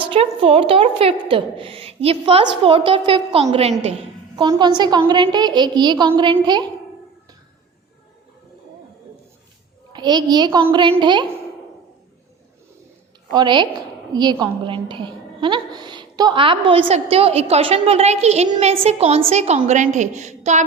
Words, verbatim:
Fourth और fifth, ये first fourth और फिफ्थ कॉन्ग्रेंट है। कौन कौन से कॉन्ग्रेंट है? एक ये कॉन्ग्रेंट है, एक ये कॉन्ग्रेंट है और एक ये कॉन्ग्रेंट है, है ना। तो आप बोल सकते हो, एक क्वेश्चन बोल रहा है कि इनमें से कौन से कॉन्ग्रेंट है, तो आप